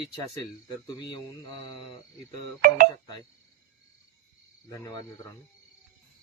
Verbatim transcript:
इच्छा असेल तर तुम्ही येऊन इथं पाहू शकताय. धन्यवाद मित्रांनो.